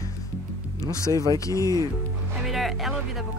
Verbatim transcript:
Não sei, vai que... É melhor ela ouvir da boca